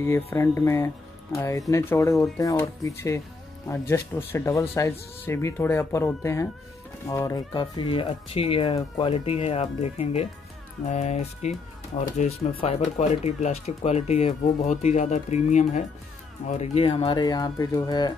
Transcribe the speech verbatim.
ये फ्रंट में इतने चौड़े होते हैं और पीछे जस्ट उससे डबल साइज से भी थोड़े अपर होते हैं और काफ़ी अच्छी क्वालिटी है आप देखेंगे इसकी। और जो इसमें फ़ाइबर क्वालिटी, प्लास्टिक क्वालिटी है वो बहुत ही ज़्यादा प्रीमियम है। और ये हमारे यहाँ पे जो है